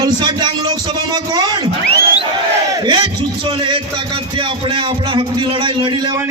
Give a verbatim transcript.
અડસઠ લોકસભામાં કોણ? એક જુસ્સો ને એક તાકાત થી આપણે આપણા હકની લડાઈ લડી લેવાની.